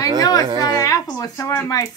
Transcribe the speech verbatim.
I know it's not an apple, but somewhere in my